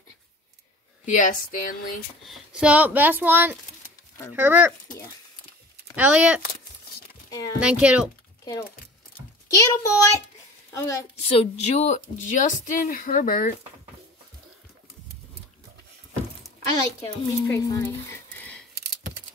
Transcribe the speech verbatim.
Yeah, Stanley. So, best one, Herbert. Herbert. Yeah. Elliott. And then Kittle. Kittle. Kittle boy. Okay. So, Ju Justin Herbert. I like Kittle. He's pretty funny.